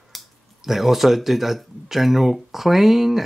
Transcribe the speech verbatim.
They also did a general clean